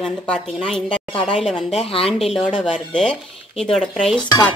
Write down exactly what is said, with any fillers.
வந்து பாத்தீங்கன்னா இந்த கடாயில வந்து ஹேண்டிலோட வருது. இதோட பிரைஸ்